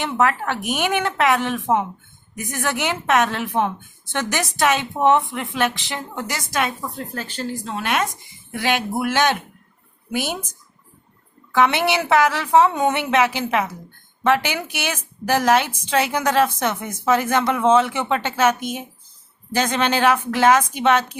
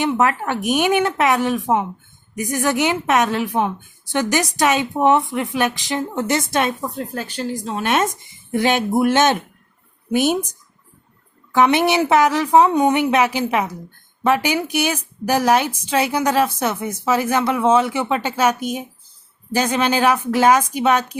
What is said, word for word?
but again in a parallel form. This is again parallel form. So this type of reflection or this type of reflection is known as regular. Means coming in parallel form, moving back in parallel. But in case the light strike on the rough surface, for example wall के ऊपर टकराती है, जैसे मैंने rough glass की बात की